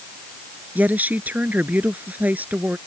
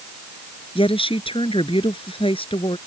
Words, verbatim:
Yet as she turned her beautiful face toward